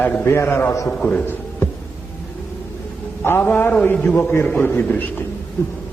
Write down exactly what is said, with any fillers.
এক বেয়ারার অসুখ করেছে। আবার ওই যুবকের প্রতি দৃষ্টি।